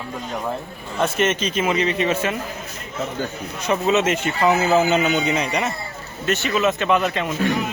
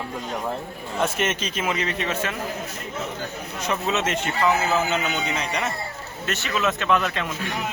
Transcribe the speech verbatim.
আজকে কি কি মুরগি বিক্রি করছেন? সবগুলো দেশি, ফার্মি বা অন্যান্য মুরগি নাই, তাই না? দেশিগুলো আজকে বাজার কেমন?